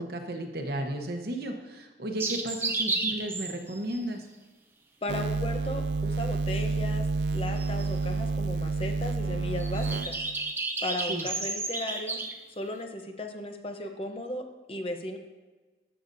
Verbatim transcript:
Un café literario sencillo. Oye, ¿qué pasos simples me recomiendas? Para un huerto, usa botellas, latas o cajas como macetas y semillas básicas. Para un Sí. café literario, solo necesitas un espacio cómodo y vecinos